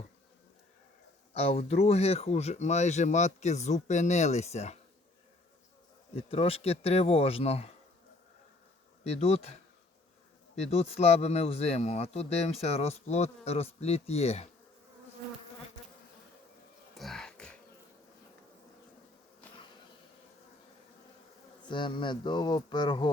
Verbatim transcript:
А в других уже майже матки зупинилися. І трошки тривожно. Підуть, підуть слабими в зиму. А тут дивимося, розплод, розплід є. Так. Це медово-перго.